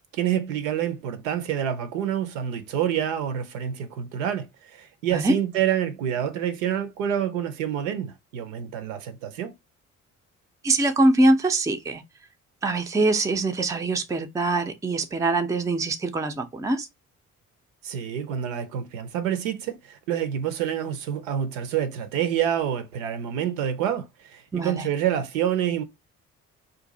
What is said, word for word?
Quienes explican la importancia de las vacunas usando historias o referencias culturales y así ¿Vale? integran el cuidado tradicional con la vacunación moderna y aumentan la aceptación. Y si la confianza sigue, a veces es necesario esperar y esperar antes de insistir con las vacunas. Sí, cuando la desconfianza persiste, los equipos suelen aju- ajustar sus estrategias o esperar el momento adecuado y Vale. construir relaciones y